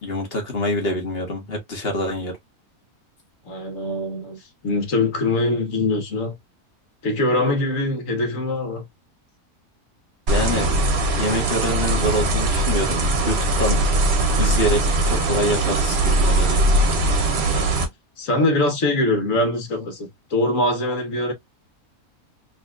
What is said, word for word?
Yumurta kırmayı bile bilmiyorum. Hep dışarıdan yiyorum. Aynen. Yumurta kırmayı bilmiyorsun ha. Peki öğrenme gibi bir hedefin var mı? Yani yemek öğrenmenin zor olduğunu düşünmüyorum. YouTube'dan izleyerek çok kolay yaparız. Sen de biraz şey görüyorum, mühendis kafası. Doğru malzemeleri bir araya